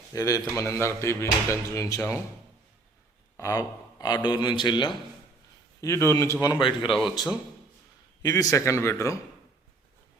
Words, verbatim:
ఏదైతే మనం ఇందాక టీబీ యూనిట్ అని చూపించామో ఆ డోర్ నుంచి వెళ్ళాం. ఈ డోర్ నుంచి మనం బయటికి రావచ్చు. ఇది సెకండ్ బెడ్రూమ్.